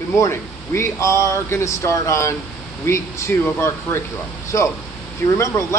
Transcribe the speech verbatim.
Good morning. We are going to start on week two of our curriculum. So, if you remember